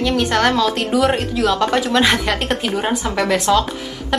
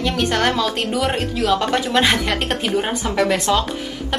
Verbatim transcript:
Misalnya mau tidur itu juga gak apa-apa, cuman hati-hati ketiduran sampai besok. Tapi